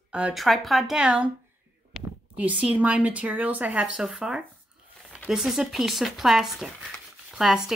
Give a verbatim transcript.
uh, tripod down, do you see my materials I have so far? This is a piece of plastic. Plastic